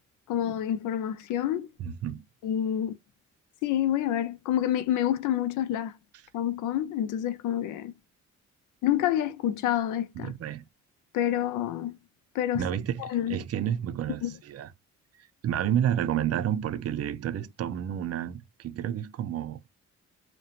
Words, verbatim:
como información. Ujú. Y sí, voy a ver. Como que me, me gustan mucho las rom-com, entonces como que nunca había escuchado de esta, Re. pero, pero No, sí. viste, bueno, es que no es muy conocida. A mí me la recomendaron porque el director es Tom Noonan, que creo que es como